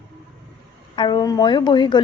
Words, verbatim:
আৰু ময়ো বহি গ'লোঁ